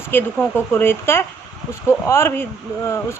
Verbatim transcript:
उसके दुखों को कुरेद कर उसको और भी उस